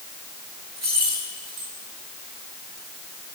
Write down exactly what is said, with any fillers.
(no speech)